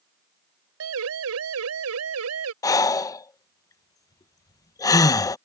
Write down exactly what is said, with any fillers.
(no speech)